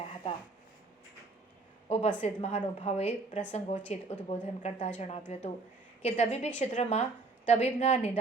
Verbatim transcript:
હતા. ઉપસ્થિત મહાનુભાવોએ પ્રસંગોચિત ઉદ્બોધન કરતા જણાવ્યું હતું કે તબીબી ક્ષેત્રમાં તબીબના નિદાન